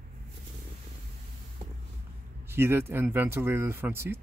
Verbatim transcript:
Heated and ventilated front seat.